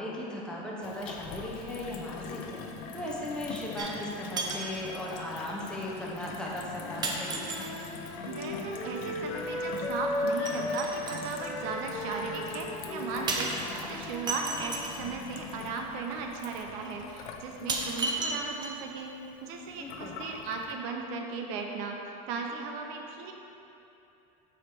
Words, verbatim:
है कि थकावट ज़्यादा शारीरिक है या मानसिक है। तो ऐसे में शुरुआत किस तरह से और आराम से करना ज़्यादा असरदार रहेगी? दरअसल ऐसे समय में जब साफ नहीं लगता कि थकावट ज्यादा शारीरिक है या मानसिक, तो शुरुआत ऐसे समय से आराम करना अच्छा रहता है जिसमें उम्र को राहत मिल सके। जैसे कुछ देर आंखें बंद करके बैठना, ताजी हवा में धीरे